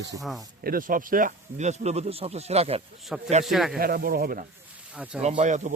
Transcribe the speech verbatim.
এটা সবচেয়ে দিনাজপুরের মধ্যে সবচেয়ে সেরা খ্যার, সবচেয়ে সেরা খ্যার আর বড় হবে না। আচ্ছা, লম্বায় এত